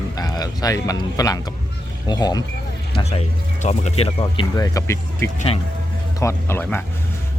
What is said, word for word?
ไส้มันฝรั่งกับหัวหอมนะใส่ซอสมะเขือเทศแล้วก็กินด้วยกับพริกพริกแห้งทอดอร่อยมาก